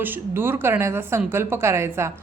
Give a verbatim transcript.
दूर करण्याचा संकल्प करायचा